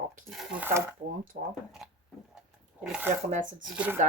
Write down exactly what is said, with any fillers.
Ó, aqui, como tá o ponto, ó. Ele já começa a desgrudar.